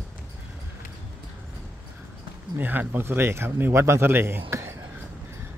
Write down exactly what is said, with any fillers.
นี่หาดบางสะเลครับนี่วัดบางสะเล